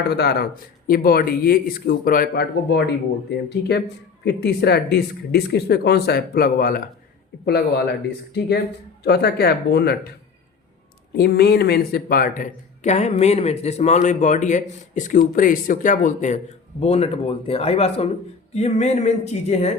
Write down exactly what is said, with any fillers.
बता रहा हूँ, ये बॉडी, ये इसके ऊपर वाले पार्ट को बॉडी बोलते हैं, ठीक है। फिर तीसरा डिस्क, डिस्क इसमें कौन सा है, प्लग वाला, प्लग वाला डिस्क, ठीक है। चौथा क्या है, बोनट, ये मेन मेन से पार्ट है, क्या है, मेन मेन। जैसे मान लो ये बॉडी है, इसके ऊपर इससे क्या बोलते हैं, बोनट बोलते हैं। आई बात समझ, तो ये मेन मेन चीज़ें हैं